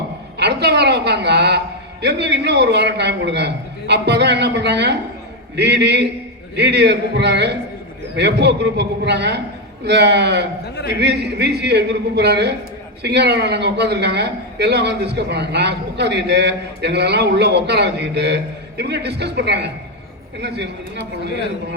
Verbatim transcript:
அடுத்த வாரம் உட்காந்தா எங்களுக்கு இன்னும் ஒரு வாரம் டைம் கொடுங்க. அப்போதான் என்ன பண்ணுறாங்க, டிடி டிடியை கூப்பிட்றாங்க, எஃப்ஓ குரூப்பை கூப்பிட்றாங்க, இந்த விசிஐ குரூப் கூப்பிட்றாரு, சிங்காரவன் நாங்கள் உட்காந்துருக்காங்க, எல்லாம் உட்காந்து டிஸ்கஸ் பண்ணாங்க. நான் உட்காந்துக்கிட்டு எங்களெல்லாம் உள்ளே உட்கார வச்சுக்கிட்டு இவங்க டிஸ்கஸ் பண்ணுறாங்க, என்ன செய்ய என்ன பண்ணுங்க.